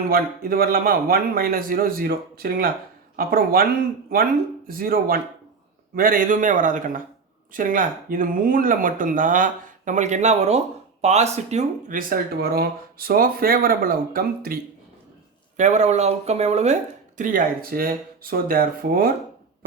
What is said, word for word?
One இது வரலாமா, one minus zero zero சரிங்களா. அப்புறம் ஒன் ஒன் ஜீரோ ஒன் வேறு எதுவுமே வராது கண்ணா சரிங்களா. இது மூணில் மட்டும்தான் நம்மளுக்கு என்ன வரும், பாசிட்டிவ் ரிசல்ட் வரும். So favourable outcome three, favourable outcome எவ்வளவு த்ரீ ஆயிடுச்சு. So therefore